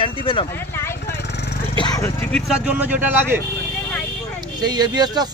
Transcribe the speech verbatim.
antivenom চিকিৎসার জন্য যেটা লাগে সেই এবিএসটা